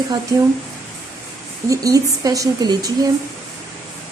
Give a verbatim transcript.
दिखाती हूँ। ये ईद स्पेशल कलेजी है,